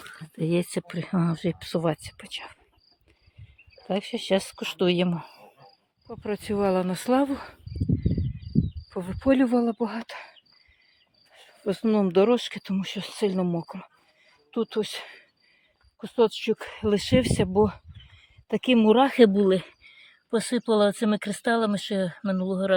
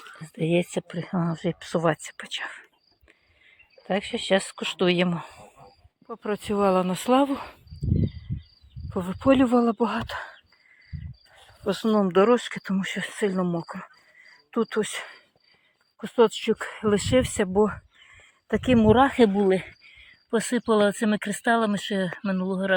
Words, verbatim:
Здається, вже і псуватися почав. Так що зараз скуштуємо. Попрацювала на славу, повиполювала багато. В основному дорожки, тому що сильно мокро. Тут ось кусочок лишився, бо такі мурахи були. Посипала цими кристалами ще минулого разу.